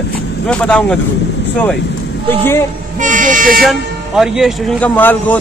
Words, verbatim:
मैं बताऊंगा जरूर। सो भाई तो ये ये स्टेशन और ये स्टेशन का माल को